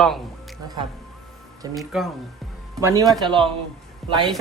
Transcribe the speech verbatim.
กล้องนะครับจะมีกล้องวันนี้ว่าจะลองไลฟ์